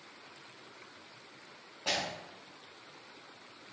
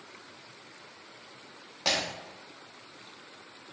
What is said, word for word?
(no speech)